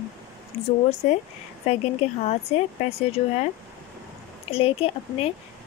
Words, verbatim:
ज़ोर से फैगन के हाथ से पैसे जो है लेके अपने